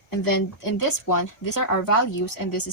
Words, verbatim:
And then in this one, these are our values and this is